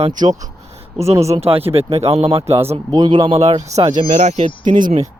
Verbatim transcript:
Yok. Uzun uzun takip etmek, anlamak lazım. Bu uygulamalar sadece merak ettiniz mi